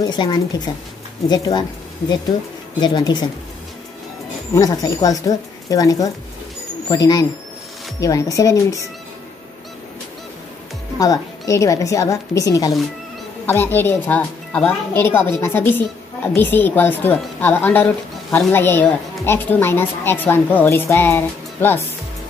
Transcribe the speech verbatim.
यसलाई मान्यौं ठीक छ z to z to z one ठीक छ हुन सक्छ इक्वल्स टु यो भनेको उनचास यो भनेको सात युनिट्स अब एडी भएपछि अब बीसी निकालौं अब यहाँ एडी छ अब एडी को अपोजिटमा छ बीसी बीसी इक्वल्स टु अब अंडर रुट फर्मुला यही हो x to minus x one को होल स्क्वायर प्लस